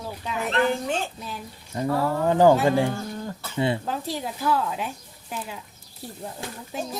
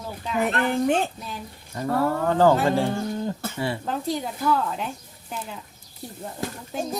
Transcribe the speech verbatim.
ใส่เองนี่แมนอ๋อน้องคนนึงบางทีก็ท่อได้แต่ก็คิดว่าเออมันเป็น